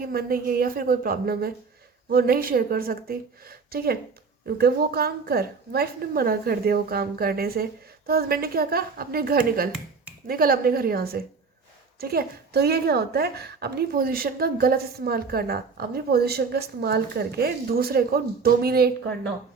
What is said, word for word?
मन नहीं है या फिर कोई प्रॉब्लम है, वो नहीं शेयर कर सकती, ठीक है, क्योंकि वो काम कर, वाइफ ने मना कर दिया वो काम करने से, तो हस्बैंड ने क्या कहा, अपने घर निकल निकल अपने घर यहाँ से, ठीक है। तो ये क्या होता है, अपनी पोजीशन का गलत इस्तेमाल करना, अपनी पोजीशन का इस्तेमाल करके दूसरे को डोमिनेट करना।